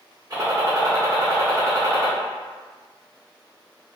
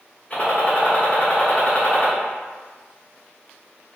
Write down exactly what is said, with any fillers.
(no speech)